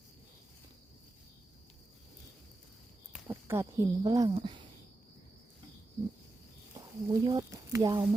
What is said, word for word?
ผักกาดหินฝรั่งโหยอดยาวมาก